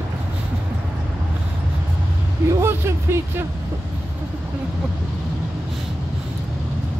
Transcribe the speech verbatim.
You want some pizza?